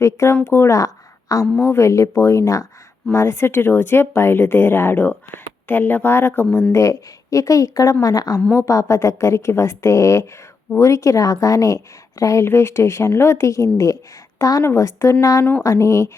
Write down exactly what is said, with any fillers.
విక్రమ్ కూడా అమ్ము వెళ్ళిపోయిన మరుసటి రోజే బయలుదేరాడు. తెల్లవారక ముందే ఇక ఇక్కడ మన అమ్ము పాప దగ్గరికి వస్తే ఊరికి రాగానే రైల్వే స్టేషన్లో దిగింది. తాను వస్తున్నాను అని